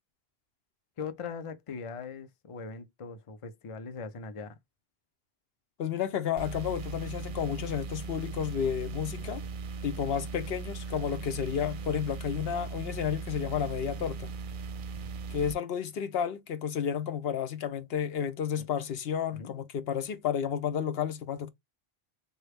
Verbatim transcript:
¿Qué otras actividades o eventos o festivales se hacen allá? Pues mira que acá, acá en Bogotá también se hacen como muchos eventos públicos de música, tipo más pequeños, como lo que sería, por ejemplo, acá hay una, un escenario que se llama La Media Torta, que es algo distrital que construyeron como para básicamente eventos de esparcición, como que para sí, para digamos bandas locales que puedan